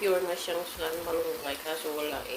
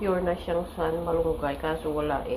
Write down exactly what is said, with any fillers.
pure na siyang san malunggay kaso wala eh.